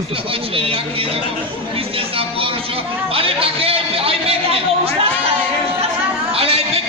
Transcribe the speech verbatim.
Poi ce le anche questa porcia. Allora che hai messo?